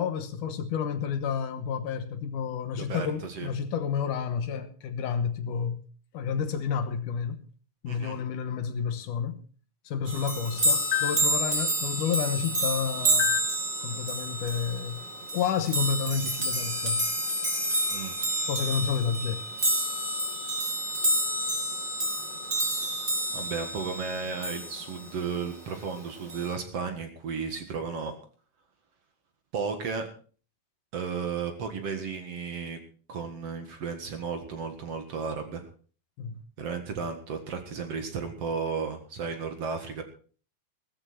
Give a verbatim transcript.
Ovest forse più la mentalità è un po' aperta, tipo una, città, aperta, com sì. una città come Orano, cioè, che è grande, tipo la grandezza di Napoli più o meno, un milione, un milione e mezzo di persone, sempre sulla costa, dove troverai una, dove troverai una città completamente, quasi completamente occidentalizzata, mm. cosa che non trovi da Gela. Vabbè, un po' come il sud, il profondo sud della Spagna, in cui si trovano poche, eh, pochi paesini con influenze molto molto molto arabe, veramente tanto, a tratti sembra di stare un po', sai, Nord Africa.